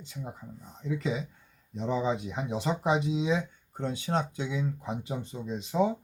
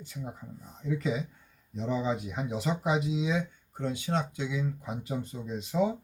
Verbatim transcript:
생각하는가. 이렇게 여러 가지 한 여섯 가지의 그런 신학적인 관점 속에서